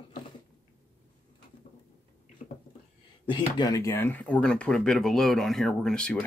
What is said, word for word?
the heat gun again. We're going to put a bit of a load on here. We're going to see what